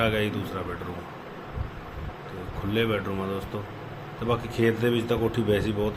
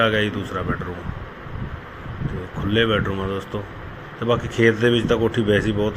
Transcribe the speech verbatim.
ਆ ਗਿਆ ਜੀ ਦੂਸਰਾ ਬੈਡਰੂਮ ਤੇ ਖੁੱਲੇ ਬੈਡਰੂਮ ਆ ਦੋਸਤੋ। ਤੇ ਬਾਕੀ ਖੇਤ ਦੇ ਵਿੱਚ ਤਾਂ ਕੋਠੀ ਵੈਸੇ ਹੀ ਬਹੁਤ